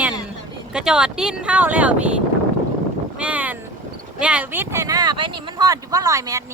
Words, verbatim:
แม่นกระจอดดิ้นเท่าแล้วพี่แม่นเนี่ยวิทย์ให้หน้าไปนี่มันทอดอยู่ว่าลอยเมตร